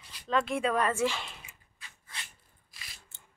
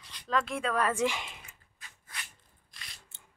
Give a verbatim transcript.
ଲଗେଇଦେବା ଆଜି।